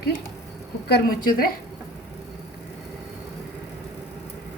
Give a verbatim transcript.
cooker ಮುಚ್ಚಿದ್ರೆ